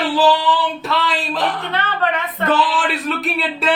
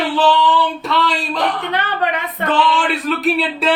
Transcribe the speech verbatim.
long time. God is looking at them.